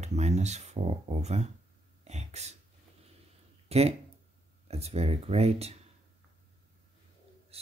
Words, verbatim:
minus four over x. Okay, that's very great.